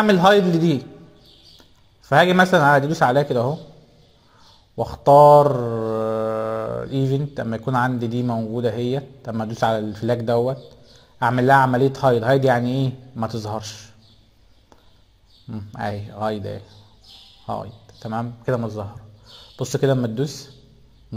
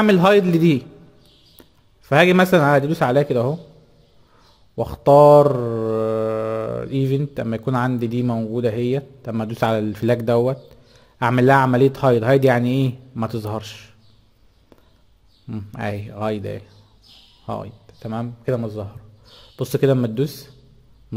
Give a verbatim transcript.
اعمل هايد لدي، فهاجي مثلا هدوس عليها كده اهو واختار الايفنت اما يكون عندي دي موجوده هي، اما ادوس على الفلاج دوت اعمل لها عمليه هايد. هايد يعني ايه؟ ما تظهرش. اهي هايد اهي هايد، تمام كده ما تظهر. بص كده اما تدوس